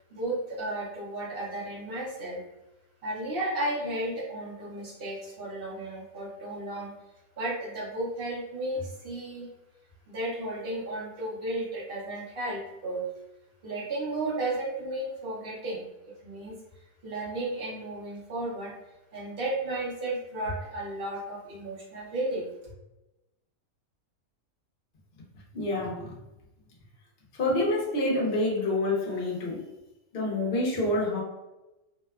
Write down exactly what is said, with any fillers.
both uh, toward other and myself. Earlier, I held on to mistakes for long, for too long, but the book helped me see that holding on to guilt doesn't help growth. Letting go doesn't mean forgetting; it means learning and moving forward, and that mindset brought a lot of emotional relief. Yeah. Forgiveness played a big role for me too. The movie showed how